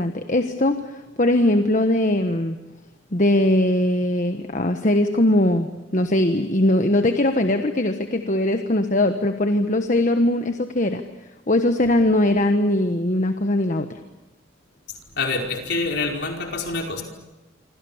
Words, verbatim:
Esto, por ejemplo, de, de uh, series como, no sé, y, y, no, y no te quiero ofender porque yo sé que tú eres conocedor, pero por ejemplo Sailor Moon, ¿eso qué era? ¿O esos eran, no eran ni, ni una cosa ni la otra? A ver, es que en el manga pasa una cosa.